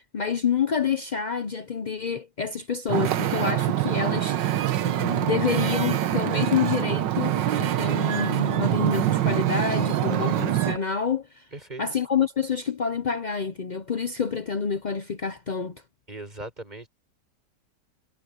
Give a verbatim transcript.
mas nunca deixar de atender essas pessoas, porque eu acho que elas deveriam ter o mesmo direito de ter um atendimento de qualidade, de um bom profissional, Perfeito. assim como as pessoas que podem pagar, entendeu? Por isso que eu pretendo me qualificar tanto. Exatamente.